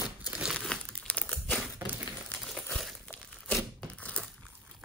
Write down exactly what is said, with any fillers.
(no speech)